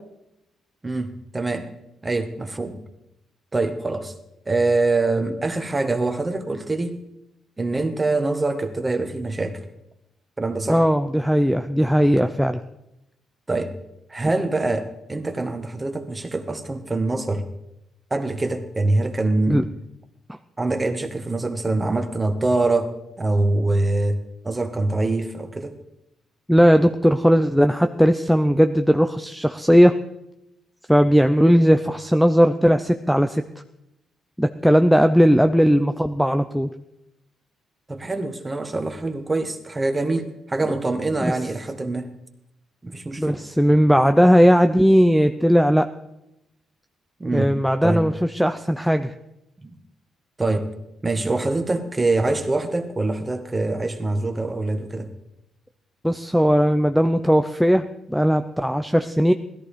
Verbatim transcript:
امم تمام، ايوه مفهوم. طيب خلاص، آم، اخر حاجه، هو حضرتك قلت لي ان انت نظرك ابتدى يبقى فيه مشاكل، الكلام ده صح؟ اه، دي حقيقة، دي حقيقة فعلا. طيب هل بقى انت كان عند حضرتك مشاكل اصلا في النظر قبل كده؟ يعني هل كان ل- عندك اي مشاكل في النظر، مثلا عملت نظاره او آه، نظر كان ضعيف او كده؟ لا يا دكتور خالص، ده انا حتى لسه مجدد الرخص الشخصية، فبيعملوا لي زي فحص نظر طلع ستة على ستة. ده الكلام ده قبل ال- قبل المطب على طول. طب حلو، بسم الله ما شاء الله، حلو كويس، حاجه جميل، حاجه مطمئنه يعني الى بس حد ما، مفيش مشكله. بس من بعدها يعني طلع لا. آه، امم بعدها انا ما طيب. بشوفش احسن حاجة. طيب ماشي، هو حضرتك آه، عايش لوحدك ولا حضرتك آه، عايش مع زوجة أو أولاد وكده؟ بص، هو المدام متوفية بقالها بتاع عشر سنين.